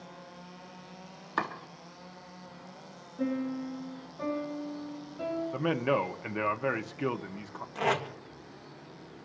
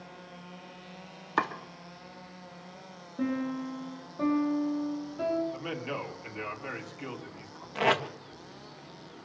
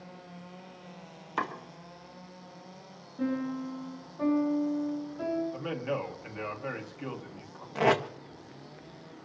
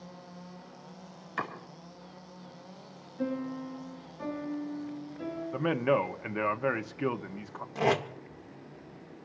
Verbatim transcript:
The men know, and they are very skilled in these conflicts.